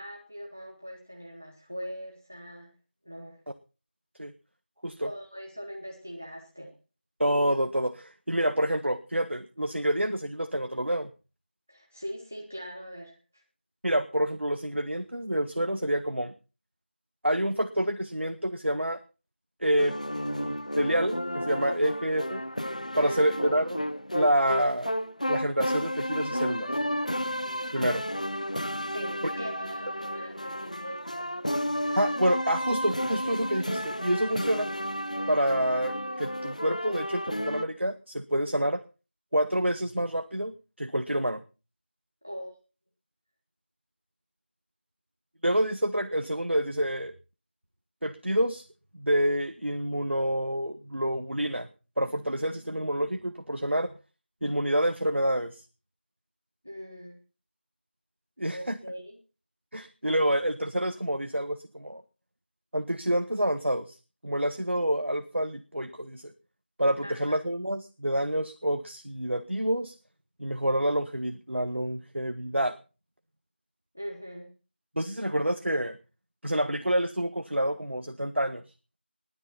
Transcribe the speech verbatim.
rápido, cómo puedes tener más fuerza, ¿no? Ah, sí, justo. Todo eso lo investigaste. Todo, todo. Y mira, por ejemplo, fíjate, los ingredientes aquí los tengo, te los leo. Sí, sí, claro, a ver. Mira, por ejemplo, los ingredientes del suero sería como... Hay un factor de crecimiento que se llama eh, epitelial, que se llama E G F, para acelerar la, la generación de tejidos y células. Primero. Porque, ah, bueno, ah, justo, justo eso que dijiste. Y eso funciona para que tu cuerpo, de hecho el Capitán América, se puede sanar cuatro veces más rápido que cualquier humano. Luego dice otra, el segundo es, dice, péptidos de inmunoglobulina para fortalecer el sistema inmunológico y proporcionar inmunidad a enfermedades. Mm. Okay. Y luego el tercero es como, dice algo así como, antioxidantes avanzados, como el ácido alfa-lipoico, dice, para proteger las células de daños oxidativos y mejorar la, longevi- la longevidad. Uh-huh. No sé si recuerdas que pues en la película él estuvo congelado como setenta años.